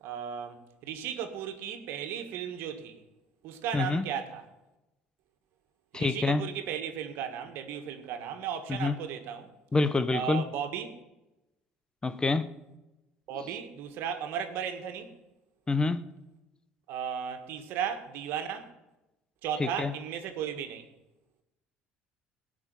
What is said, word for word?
ऋषि कपूर की पहली फिल्म जो थी उसका नाम क्या था? ठीक है, ऋषि कपूर की पहली फिल्म का नाम, डेब्यू फिल्म का नाम, मैं ऑप्शन आपको देता हूँ। बिल्कुल बिल्कुल। बॉबी, ओके, बॉबी। दूसरा अमर अकबर एंथनी, तीसरा दीवाना, चौथा इनमें से कोई भी नहीं।